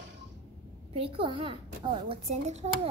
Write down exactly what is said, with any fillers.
Pretty cool, huh? Oh, what's in the color?